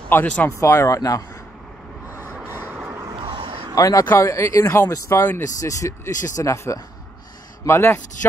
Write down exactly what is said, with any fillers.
I'm just on fire right now. I mean, I can't, even hold this phone, it's, it's, it's just an effort. My left shoulder